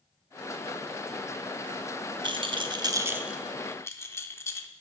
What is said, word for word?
(no speech)